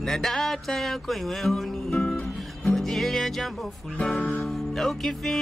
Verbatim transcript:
na data yako iwe oni kwa ajili ya jambo fulani na ukifi